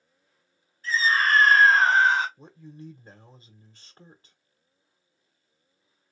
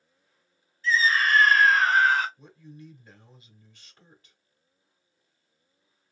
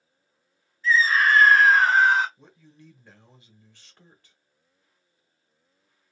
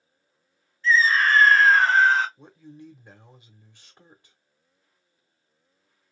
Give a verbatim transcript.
What you need now is a new skirt.